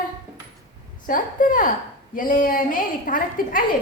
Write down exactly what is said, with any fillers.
شاطرة. يلا يا مالك تعالى اكتب ألف.